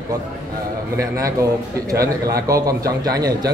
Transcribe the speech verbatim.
គាត់ម្នាក់ណាក៏ពិចារណាកីឡាករក៏មិនចង់ចាញ់ទេអញ្ចឹង